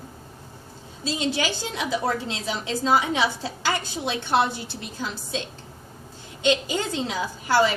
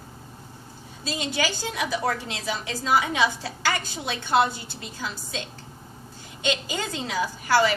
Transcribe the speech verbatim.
The ingestion of the organism is not enough to actually cause you to become sick. It is enough, however,